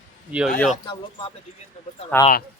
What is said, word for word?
યો યો હા